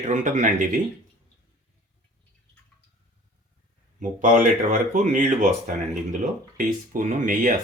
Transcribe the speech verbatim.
Litre ఉంటుందండి ఇది. ముప్పావు లీటర్ వరకు నీళ్లు పోస్తానండి. ఇందులో టీ స్పూను నెయ్యి